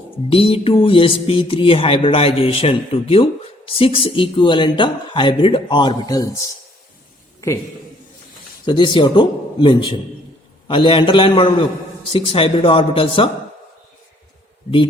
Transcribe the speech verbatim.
D two S P three hybridization to give six equivalent hybrid orbitals. Okay, so this you have to mention. I'll underline six hybrid orbitals of D